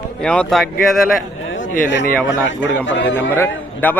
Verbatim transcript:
ఏమో తగ్గేదలే. వెళ్ళి నీ అవ్వ నాకు కూడా కంపడుతుంది నెంబర్ డబల్